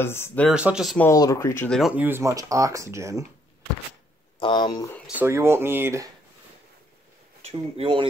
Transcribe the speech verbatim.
They're such a small little creature, they don't use much oxygen. Um, so you won't need too, you won't need